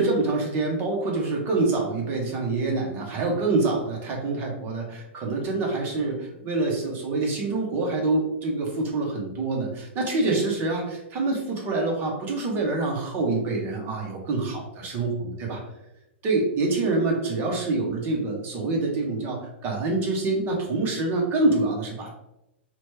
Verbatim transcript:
这么长时间，包括就是更早一辈的，像爷爷奶奶，还有更早的太公太婆的，可能真的还是为了所所谓的新中国，还都这个付出了很多呢。那确确实实啊，他们付出来的话，不就是为了让后一辈人啊有更好的生活，对吧？对年轻人们，只要是有了这个所谓的这种叫感恩之心，那同时呢，更主要的是把